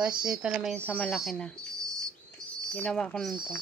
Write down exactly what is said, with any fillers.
Tapos dito naman yung sa malaki na. Ginawa ko nun to.